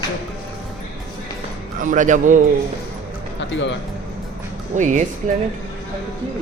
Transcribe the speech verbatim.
আমরা যাব হাতিবাগান ওই এস প্ল্যানেট